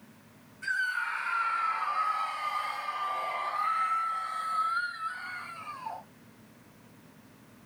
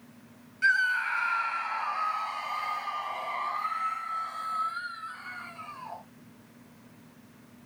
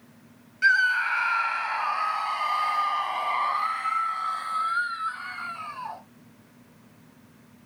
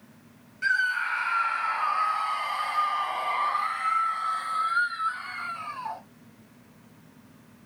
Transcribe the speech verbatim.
(no speech)